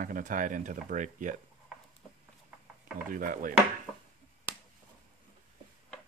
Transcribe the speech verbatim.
I'm not going to tie it into the brake yet. I'll do that later.